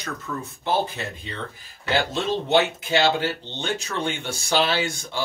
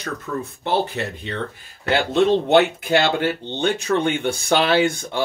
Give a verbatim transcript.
proof bulkhead here. That little white cabinet, literally the size of